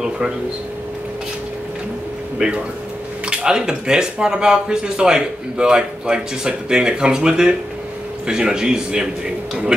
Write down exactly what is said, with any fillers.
Little crutches. Big heart. I think the best part about Christmas, though, like the like like just like the thing that comes with it, because you know Jesus is everything.